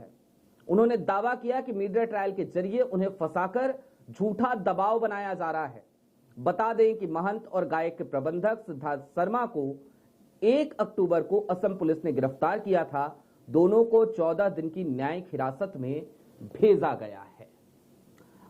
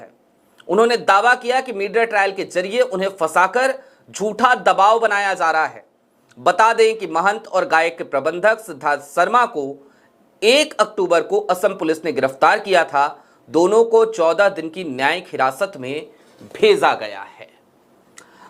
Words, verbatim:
उन्होंने दावा किया कि मीडिया ट्रायल के जरिए उन्हें फंसाकर झूठा दबाव बनाया जा रहा है। बता दें कि महंत और गायक के प्रबंधक सिद्धार्थ शर्मा को एक अक्टूबर को असम पुलिस ने गिरफ्तार किया था। दोनों को चौदह दिन की न्यायिक हिरासत में भेजा गया है।